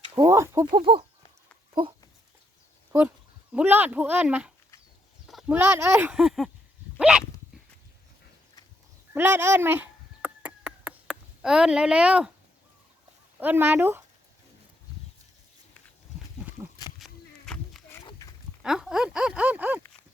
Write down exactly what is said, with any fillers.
ผู้ผู้ผู้ผู้ผู้ผู้บุญรอดผู้เอิญมาบุญรอดเอิญบุญรอดบุญรอดเอิญไหมเอิญเร็วๆเอิญมาดูเอาเอิญเอิญเอิญเอิญ